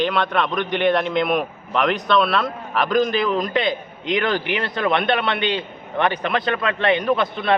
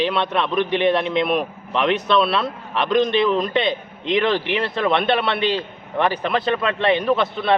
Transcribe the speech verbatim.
ఏమాత్రం అభివృద్ధి లేదని మేము భావిస్తూ ఉన్నాం. అభివృద్ధి ఉంటే ఈరోజు గ్రీవెన్స్లో వందల మంది వారి సమస్యల పట్ల ఎందుకు వస్తున్నారు